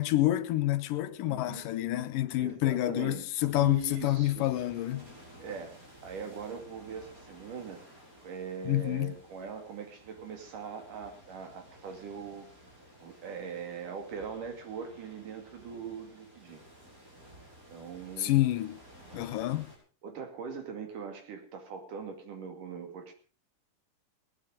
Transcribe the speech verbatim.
network, um network massa ali, né? Entre empregadores, Exatamente. você tava, você tava me falando, né? É, aí agora eu vou ver essa semana é, Uhum. com ela como é que a gente vai começar a, a- a fazer o, é, a operar o networking ali dentro do, do LinkedIn. Então, Sim. Aham. outra coisa também que eu acho que está faltando aqui no meu, no meu portfólio